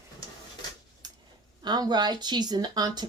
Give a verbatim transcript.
All right, she's an entrepreneur.